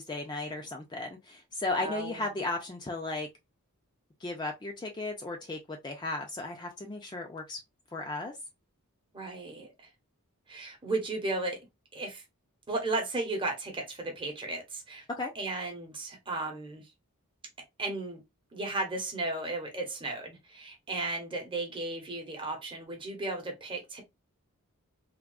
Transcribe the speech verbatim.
Tuesday night or something. So I know you have the Oh. option to like give up your tickets or take what they have. So I'd have to make sure it works for us. Right. Would you be able to if le let's say you got tickets for the Patriots Okay. and, um, and you had the snow, it w it snowed, and they gave you the option, would you be able to pick t